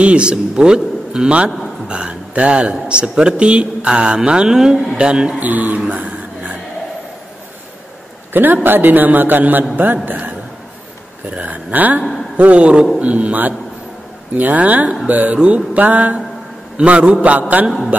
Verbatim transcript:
disebut mad badal seperti amanu dan imanan. Kenapa dinamakan mad badal? Karena huruf madnya berupa merupakan